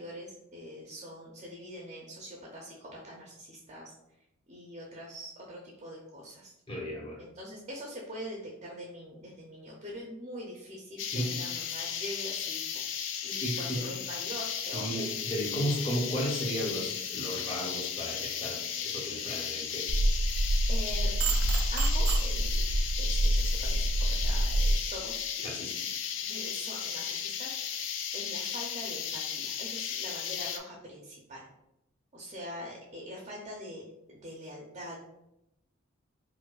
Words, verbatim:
eh, son, se dividen en sociópatas, psicópatas, narcisistas y otras, otro tipo de cosas. Oh, yeah, what? Entonces, eso se puede detectar de ni- desde niño, pero es muy difícil que una mamá lleve a su hijo. Y Y cuando es mayor, peor. y, pero ¿y cómo cómo cuáles serían los los rangos para detectar eso tempranamente? Eh, ambos, el, este, sociópata y psicópata, eh, todos Narcisista. eh, son narcisistas, es la falta de empatía. Esa es la bandera roja principal. O sea, eh, la falta de, de lealtad,